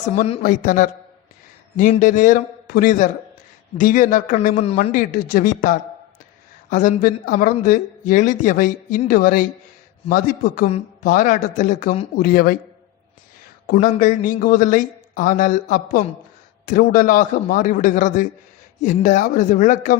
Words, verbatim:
முன் வைத்தனர். நீண்ட நேரம் புனிதர் திவ்ய நற்கருணை முன் மண்டியிட்டு ஜெபித்தார். அதன்பின் அமர்ந்து எழுதியவை இன்று வரை மதிப்புக்கும் பாராட்டுதலுக்கும் உரியவை. குணங்கள் நீங்குவதில்லை, ஆனால் அப்பம் திருவுடலாக மாறிவிடுகிறது என்ற அவரது விளக்கம்